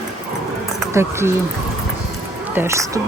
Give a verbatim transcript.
Такі теж сто